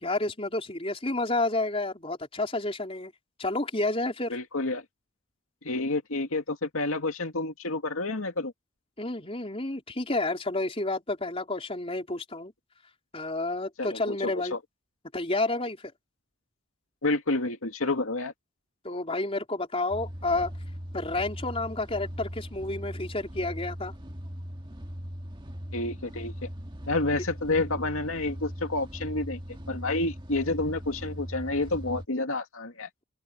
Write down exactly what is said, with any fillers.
यार इसमें तो सीरियसली मजा आ जाएगा यार, बहुत अच्छा सजेशन है ये। चलो किया जाए फिर। बिल्कुल यार। ठीक है ठीक है, तो फिर पहला क्वेश्चन तुम शुरू कर रहे हो या मैं करूँ? हम्म हम्म हम्म, ठीक है यार, चलो इसी बात पे पहला क्वेश्चन मैं ही पूछता हूँ। अ, तो चलो चल पूछो मेरे भाई, पूछो। तैयार है भाई फिर? बिल्कुल बिल्कुल, शुरू करो यार। तो भाई मेरे को बताओ, अ, रैंचो नाम का कैरेक्टर किस मूवी में फीचर किया गया था? ठीक है ठीक है। यार वैसे तो देख, अपन है ना एक दूसरे को ऑप्शन भी देंगे, पर भाई ये जो तुमने क्वेश्चन पूछा है ना, ये तो बहुत ही ज्यादा आसान है यार।